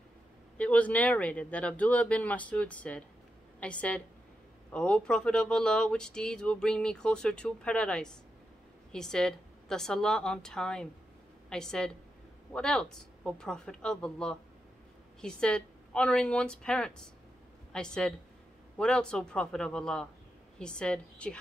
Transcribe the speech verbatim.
It was narrated that Abdullah bin Mas'ud said, I said, O Prophet of Allah, which deeds will bring me closer to paradise? He said, the salah on time. I said, what else, O Prophet of Allah? He said, honoring one's parents. I said, what else, O Prophet of Allah? He said, jihad.